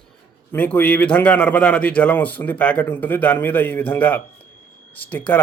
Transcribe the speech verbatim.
మీకు ఈ విధంగా నర్మదా నది జలం వస్తుంది, ప్యాకెట్ ఉంటుంది, దాని మీద ఈ విధంగా స్టిక్కర్